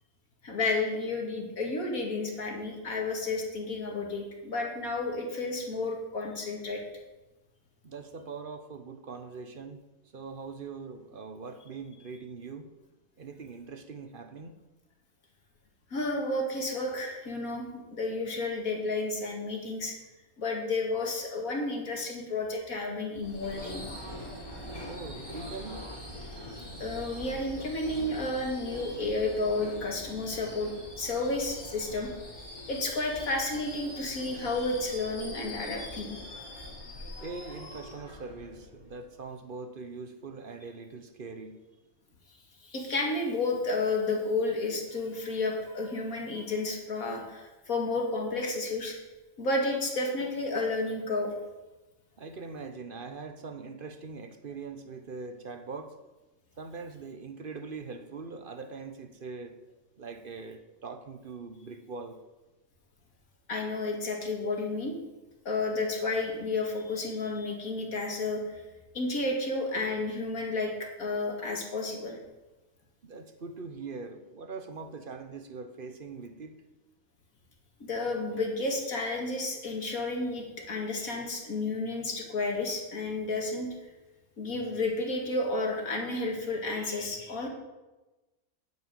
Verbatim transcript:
Well, you did you did inspire me. I was just thinking about it, but now it feels more concentrate. That's the power of a good conversation. So, how's your uh, work been treating you? Anything interesting happening? Ah, work is work, you know, the usual deadlines and meetings. But there was one interesting project I have been involved in. Oh, do tell. Uh, we are implementing a new A I-powered customer support service system. It's quite fascinating to see how it's learning and adapting. A I in customer service. That sounds both useful and a little scary. It can be both. Uh, the goal is to free up uh, human agents for, for more complex issues, but it's definitely a learning curve. I can imagine. I had some interesting experience with uh, chatbots. Sometimes they incredibly helpful. Other times it's uh, like uh, talking to brick wall. I know exactly what you mean. Uh, that's why we are focusing on making it as uh, intuitive and human-like uh, as possible. That's good to hear. What are some of the challenges you are facing with it? The biggest challenge is ensuring it understands nuanced queries and doesn't give repetitive or unhelpful answers. All